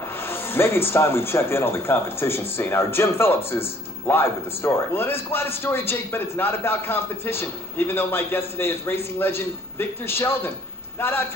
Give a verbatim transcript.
Maybe it's time we checked in on the competition scene. Our Jim Phillips is live with the story. Well, it is quite a story, Jake, but it's not about competition, even though my guest today is racing legend Victor Sheldon. Not out